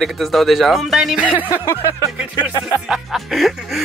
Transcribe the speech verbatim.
Deket îți dau deja? Nu-mi dai nimic!